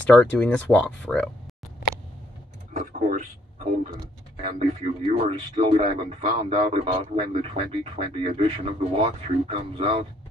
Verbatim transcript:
start doing this walkthrough. Of course, Colton. And if you viewers still haven't found out about when the twenty twenty edition of the walkthrough comes out,